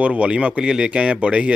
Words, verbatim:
और वॉल्यूम आपके लिए लेके आए हैं बड़े ही